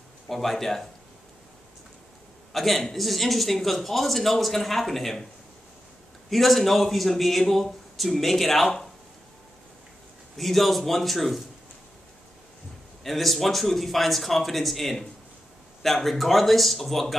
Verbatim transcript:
or by death. Again, this is interesting because Paul doesn't know what's going to happen to him. He doesn't know if he's going to be able to make it out. He knows one truth. And this one truth he finds confidence in. That regardless of what God